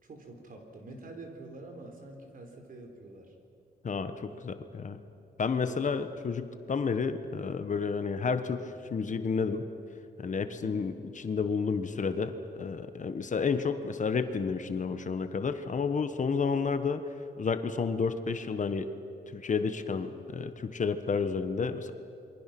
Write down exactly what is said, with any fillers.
Çok çok tatlı. Metal yapıyorlar ama sanki felsefe yapıyorlar. Ha, çok güzel ya. Ben mesela çocukluktan beri e, böyle hani her tür müziği dinledim. Hani hepsinin içinde bulundum bir sürede. E, yani mesela en çok mesela rap dinlemişimdir ama şu ana kadar. Ama bu son zamanlarda özellikle son dört beş yılda hani Türkiye'de çıkan e, Türkçe rapler üzerinde mesela